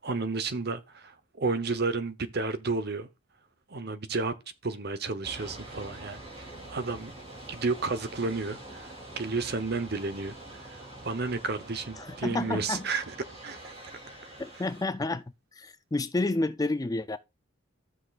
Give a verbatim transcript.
Onun dışında oyuncuların bir derdi oluyor. Ona bir cevap bulmaya çalışıyorsun falan yani. Adam gidiyor kazıklanıyor. Geliyor senden dileniyor. Bana ne kardeşim diyemiyorsun. Müşteri hizmetleri gibi ya.